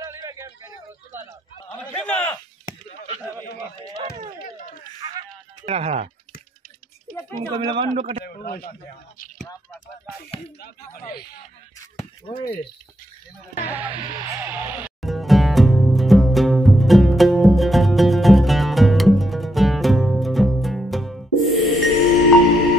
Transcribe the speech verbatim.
Muka bila mandok ada. Oi.